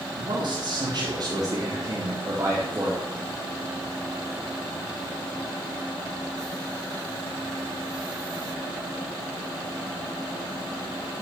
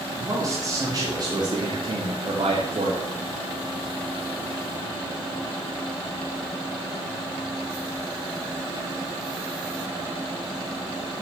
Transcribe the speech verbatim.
Most sensuous was the entertainment provided for them.